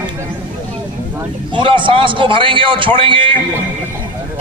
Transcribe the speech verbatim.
पूरा सांस को भरेंगे और छोड़ेंगे